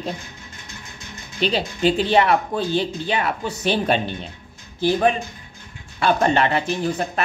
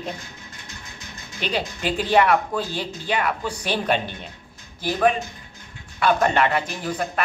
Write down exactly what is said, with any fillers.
ठीक है। ये क्रिया आपको ये क्रिया आपको सेम करनी है, केवल आपका लाठा चेंज हो सकता है।